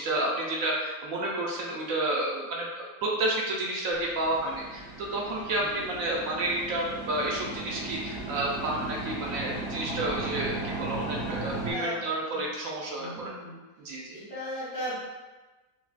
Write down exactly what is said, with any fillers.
জিনিসটা আপনি যেটা মনে করছেন ওইটা মানে প্রত্যাশিত জিনিসটা আরকি পাওয়া হয়নি। তো তখন কি আপনি মানে মানি রিটার্ন বা এসব জিনিস কি আ পান নাকি মানে জিনিসটা ওই যে কি বলে অনলাইন আ পেমেন্ট দেওয়ার পরে একটু সমস্যা হয়ে পড়ে? জি, জি। এটা একটা